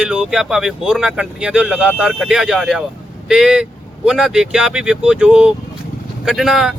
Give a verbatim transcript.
ਲੋਕ ਆ ਭਾਵੇਂ ਹੋਰਨਾਂ ਕੰਟਰੀਆਂ ਦੇ ਉਹ ਲਗਾਤਾਰ ਕੱਢਿਆ ਜਾ ਰਿਹਾ ਵਾ ਤੇ ਉਹਨਾਂ ਦੇਖਿਆ ਵੀ ਵੇਖੋ ਜੋ ਕੱਢਣਾ